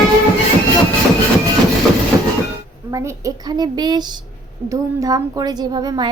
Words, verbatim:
মানে এখানে বেশ ধুমধাম করে যেভাবে মায়ের